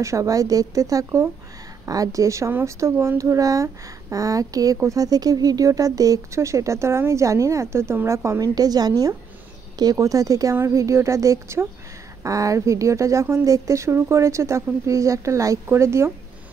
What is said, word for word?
সবাই দেখতে থাকো। আর যে সমস্ত বন্ধুরা কে কোথা থেকে ভিডিওটা দেখছো সেটা তো আমি জানি না, তো তোমরা কমেন্টে জানিও কে কোথা থেকে আমার ভিডিওটা দেখছো। আর ভিডিওটা যখন দেখতে শুরু করেছো তখন প্লিজ একটা লাইক করে দিও।